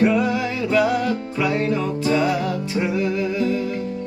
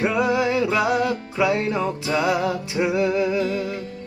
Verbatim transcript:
เคยรักใครนอกจากเธอ